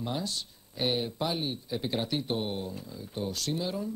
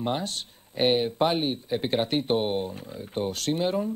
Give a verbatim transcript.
μας. Ε, πάλι επικρατεί το, το σήμερον.